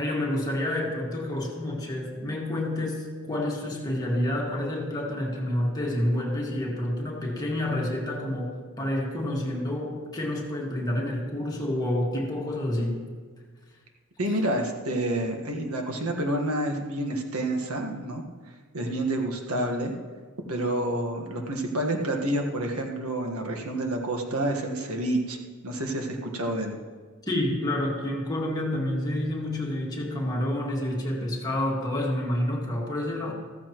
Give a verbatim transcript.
Mario, me gustaría de pronto que vos como chef me cuentes cuál es tu especialidad, cuál es el plato en el que mejor te desenvuelves y de pronto una pequeña receta como para ir conociendo qué nos puedes brindar en el curso o tipo cosas así. Sí, mira, este, ay, la cocina peruana es bien extensa, ¿no? Es bien degustable, pero los principales platillos, por ejemplo, en la región de la costa es el ceviche. No sé si has escuchado de él. Sí, claro, aquí en Colombia también se dice mucho ceviche de camarones, ceviche de pescado, todo eso, me imagino que va por ese lado.